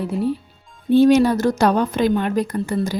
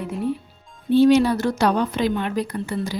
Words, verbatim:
ಇದ್ದೀನಿ. ನೀವೇನಾದರೂ ತವಾ ಫ್ರೈ ಮಾಡಬೇಕಂತಂದರೆ